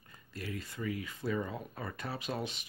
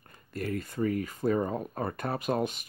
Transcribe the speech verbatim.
The eighty-three Fleer all, or tops all